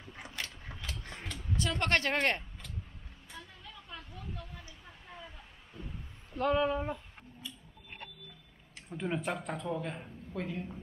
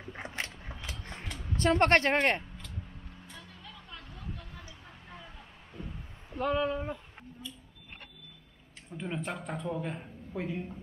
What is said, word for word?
Siapa pakai jaga ke? Lo lo lo lo. Untuk nak cak cak tu ke? Kau ini.